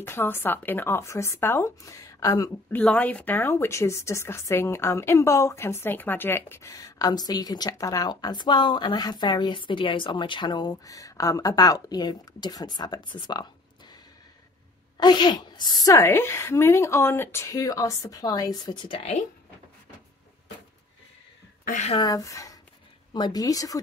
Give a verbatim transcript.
class up in Art for a Spell, um, live now, which is discussing um, Imbolc and Snake Magic, um, so you can check that out as well. And I have various videos on my channel um, about, you know, different Sabbats as well. Okay, so moving on to our supplies for today. I have my beautiful